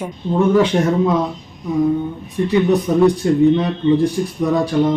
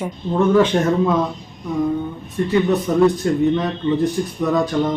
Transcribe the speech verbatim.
વડોદરા શહેરમાં city bus service છે Vinayak logistics દ્વારા ચલાવ